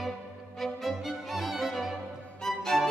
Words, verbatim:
(no speech)